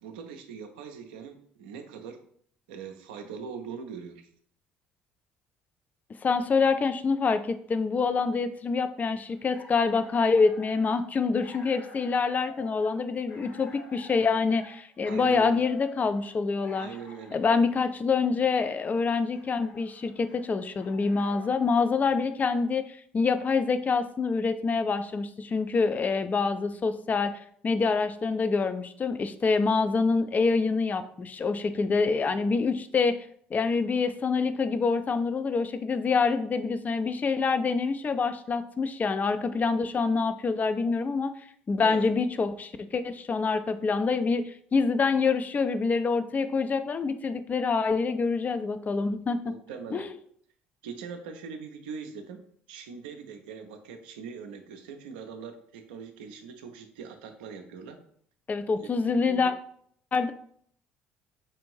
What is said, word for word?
Burada da işte yapay zekanın ne kadar e, faydalı olduğunu görüyoruz. Sen söylerken şunu fark ettim. Bu alanda yatırım yapmayan şirket galiba kaybetmeye mahkumdur. Çünkü hepsi ilerlerken o alanda bir de ütopik bir şey yani e, Aynen bayağı öyle. geride kalmış oluyorlar. Aynen E, öyle. Ben birkaç yıl önce öğrenciyken bir şirkette çalışıyordum, bir mağaza. Mağazalar bile kendi yapay zekasını üretmeye başlamıştı. Çünkü e, bazı sosyal medya araçlarında görmüştüm. İşte mağazanın A I'ını yapmış o şekilde yani bir üç D yani bir Sanalika gibi ortamlar olur ya o şekilde ziyaret edebiliyorsun. Yani bir şeyler denemiş ve başlatmış yani. Arka planda şu an ne yapıyorlar bilmiyorum ama bence Evet. birçok şirket şu an arka planda bir gizliden yarışıyor birbirleriyle ortaya koyacaklarını bitirdikleri haliyle göreceğiz bakalım. Muhtemelen. Geçen hatta şöyle bir video izledim. Çin'de bir de gene bak hep Çin'i örnek göstereyim. Çünkü adamlar teknolojik gelişimde çok ciddi ataklar yapıyorlar. Evet E, otuzlu yıllarda